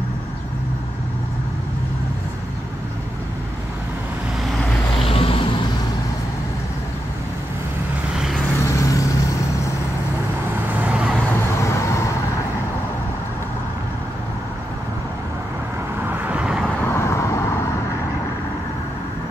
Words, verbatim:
(no speech)